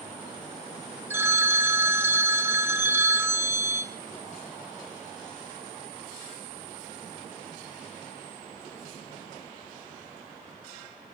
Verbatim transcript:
(no speech)